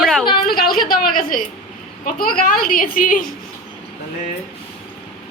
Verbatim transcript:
কারণে গাল খেতে আমার কাছে কত গাল দিয়েছি তাহলে